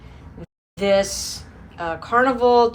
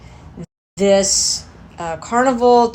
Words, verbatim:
this uh, carnival